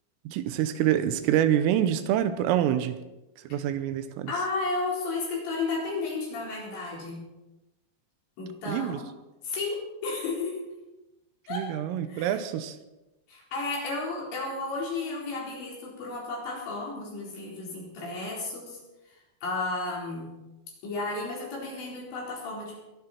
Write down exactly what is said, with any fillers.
Que, você escreve, escreve e vende história? Por aonde que você consegue vender histórias? Ah, eu sou escritora independente, na verdade. Livros? Então, sim, Que legal. Impressos? é, eu, eu hoje eu viabilizo por uma plataforma os meus livros impressos. Ah, e aí, mas eu também vendo em plataforma de